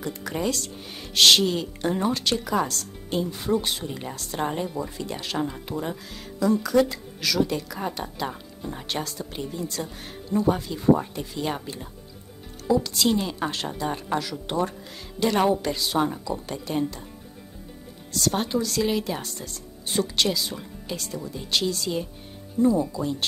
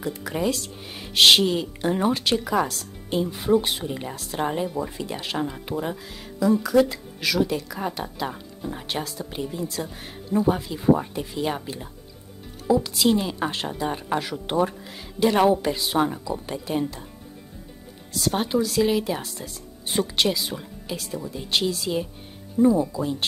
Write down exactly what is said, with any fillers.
cât crezi și, în orice caz, influxurile astrale vor fi de așa natură încât judecata ta în această privință nu va fi foarte fiabilă. Obține așadar ajutor de la o persoană competentă. Sfatul zilei de astăzi: succesul este o decizie, nu o coincidență.